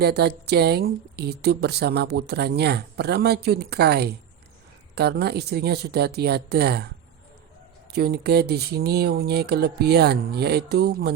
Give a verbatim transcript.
Data Cheng itu bersama putranya bernama Chun Kai karena istrinya sudah tiada. Chun Kai di sini mempunyai kelebihan, yaitu